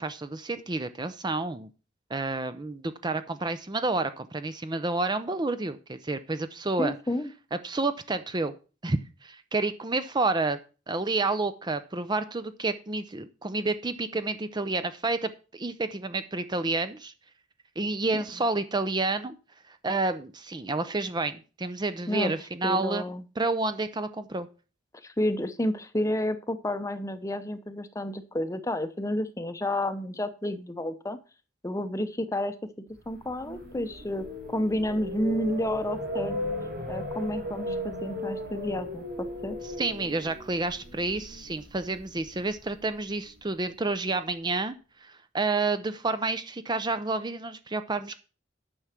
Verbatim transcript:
faz todo o sentido, atenção, uh, do que estar a comprar em cima da hora. Comprando em cima da hora é um balúrdio, quer dizer, depois a pessoa, uhum. a pessoa, portanto eu, quer ir comer fora, ali à louca, provar tudo o que é comida, comida tipicamente italiana, feita efetivamente por italianos, e, e é solo italiano, uh, sim, ela fez bem. Temos é de ver, não, afinal, não... para onde é que ela comprou. Prefiro, sim, prefiro é poupar mais na viagem para gastar muitas coisas. Então, olha, fazemos assim, eu já, já te ligo de volta, eu vou verificar esta situação com ela, depois uh, combinamos melhor ao certo como é que vamos fazer então esta viagem, pode ser? Sim, amiga, já que ligaste para isso, sim, fazemos isso, a ver se tratamos disso tudo entre hoje e amanhã, uh, de forma a isto ficar já resolvido e não nos preocuparmos